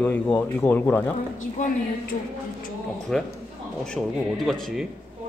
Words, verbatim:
이거 이거 이거 얼굴 아니야? 이거는 이쪽 이쪽. 아 그래? 어씨 얼굴 어디 갔지?